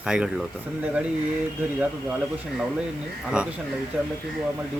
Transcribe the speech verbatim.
काय घडलं होतं? संध्याकाळी घरी जात होतो, अलोकेशन लावलं यांनी. अलोकेशनला विचारलं की बुवा मला